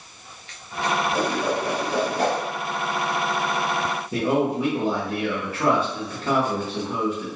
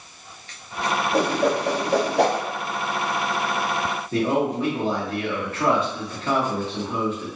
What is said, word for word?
The old legal idea of a trust is the confidence imposed at